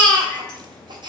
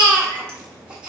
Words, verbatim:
(no speech)